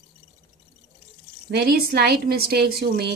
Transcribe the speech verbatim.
Very slight mistakes you make